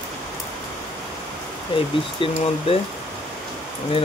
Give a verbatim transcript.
এই বৃষ্টির মধ্যে